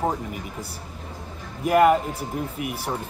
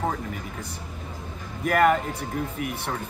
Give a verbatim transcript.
important to me because, yeah, it's a goofy sort of